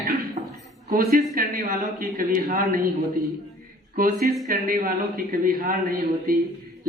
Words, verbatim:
कोशिश करने वालों की कभी हार नहीं होती, कोशिश करने वालों की कभी हार नहीं होती।